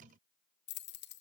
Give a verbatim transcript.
(no speech)